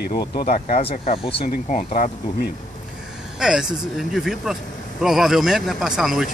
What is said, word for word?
Tirou toda a casa e acabou sendo encontrado dormindo. É, esses indivíduos provavelmente, né, passar a noite